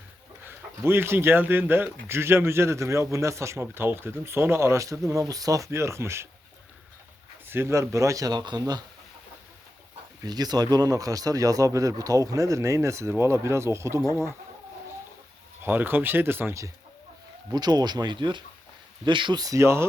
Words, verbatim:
Bu ilkin geldiğinde cüce müce dedim ya, bu ne saçma bir tavuk dedim. Sonra araştırdım, lan bu saf bir ırkmış. Silver Brakel hakkında bilgi sahibi olan arkadaşlar yazabilir. Bu tavuk nedir, neyin nesidir? Valla biraz okudum ama harika bir şeydir sanki. Bu çok hoşuma gidiyor. Bir de şu siyahı